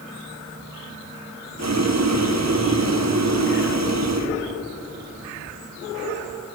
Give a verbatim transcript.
(no speech)